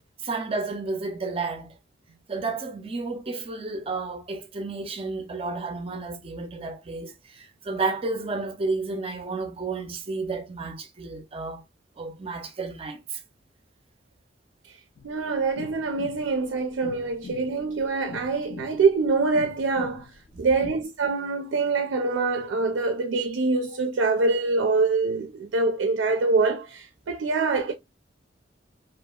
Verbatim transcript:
sun doesn't visit the land. So that's a beautiful uh, explanation Lord Hanuman has given to that place. So that is one of the reason I want to go and see that magical uh, uh, magical nights. No, no, that is an amazing insight from you. Actually, thank you. I, I, I did know that. Yeah, there is something like Hanuman. Uh, the the deity used to travel all the entire the world. But yeah,